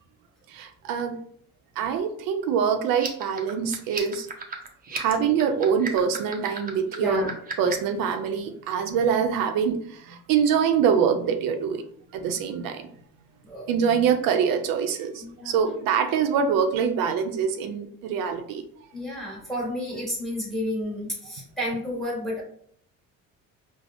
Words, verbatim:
Um, I think work life balance is having your own personal time with your Yeah. personal family as well as having enjoying the work that you're doing at the same time, enjoying your career choices. Yeah. So that is what work life balance is in reality. Yeah, for me, it means giving time to work, but